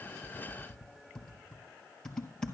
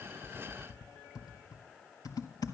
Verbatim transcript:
(no speech)